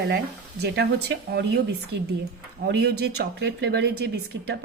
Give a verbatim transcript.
বেলায় যেটা হচ্ছে অরিও বিস্কিট দিয়ে, অরিও যে চকলেট ফ্লেভারের যে বিস্কিটটা